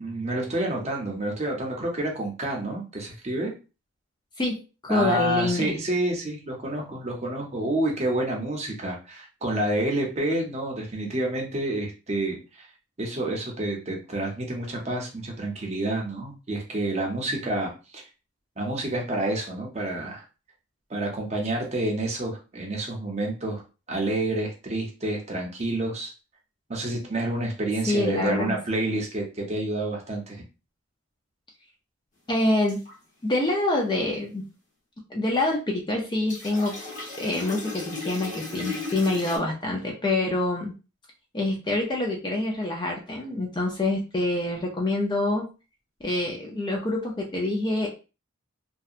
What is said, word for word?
Mm, Me lo estoy anotando, me lo estoy anotando. Creo que era con K, ¿no? Que se escribe. Sí, Ah, sí, Codaline. sí, sí, los conozco, los conozco. Uy, qué buena música. Con la de L P, no, definitivamente, este, eso, eso te, te transmite mucha paz, mucha tranquilidad, ¿no? Y es que la música, la música es para eso, ¿no? Para, para acompañarte en esos, en esos momentos alegres, tristes, tranquilos. No sé si tienes alguna experiencia Sí, de, de la verdad. alguna playlist que, que te ha ayudado bastante. Eh, del lado de, del lado espiritual sí tengo eh, música cristiana que sí, sí me ha ayudado bastante, pero este, ahorita lo que querés es relajarte, entonces te recomiendo eh, los grupos que te dije,